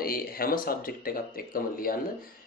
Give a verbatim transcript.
ඒ හැම සබ්ජෙක්ට් එකත් එක්කම ලියන්න.